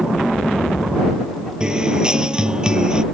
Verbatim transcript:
(no speech)